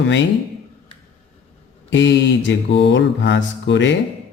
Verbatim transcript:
প্রথমেই এই যে গোল ভাঁজ করে